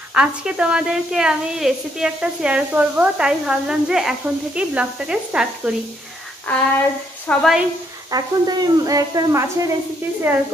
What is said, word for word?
आज के तुम्हादेरके आमी रेसिपि एक शेयर करब, ताई भाबलाम जे एखन थेकेई ब्लगटाके स्टार्ट करी। और सबाई एखन तो आमी एक माछेर रेसिपि शेयर